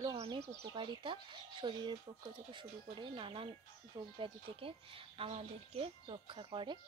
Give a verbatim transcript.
অনেক উপকারিতা শরীরের পক্ষ থেকে শুরু করে নানান রোগ ব্যাধি থেকে আমাদেরকে রক্ষা করে।